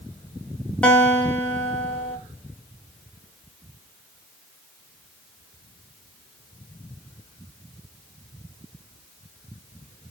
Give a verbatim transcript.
(no speech)